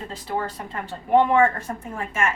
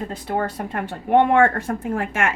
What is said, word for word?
to the store, sometimes like Walmart or something like that.